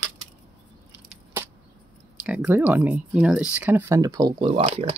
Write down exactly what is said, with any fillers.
Got glue on me. You know, it's kind of fun to pull glue off your